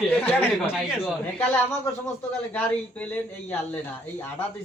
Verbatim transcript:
কালে আমাকে সমস্ত কালে গাড়ি পেলেন এই আনলে না এই আড়া